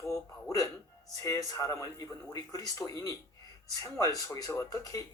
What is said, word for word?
사도 바울은 새 사람을 입은 우리 그리스도인이 생활 속에서 어떻게